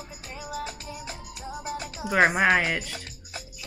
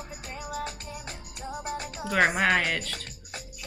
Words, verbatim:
Bro, my eye itched.